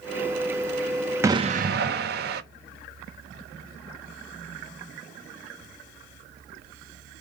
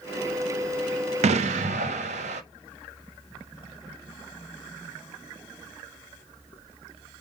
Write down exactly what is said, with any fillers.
(no speech)